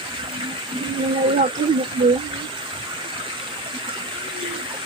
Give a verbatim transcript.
Mình là thêm một đứa.